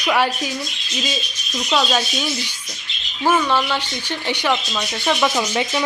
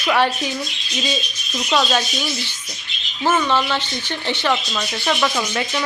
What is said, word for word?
Şu erkeğimin, iri turkuaz erkeğinin dişisi. Bununla anlaştığı için eşe attım arkadaşlar. Bakalım bekleme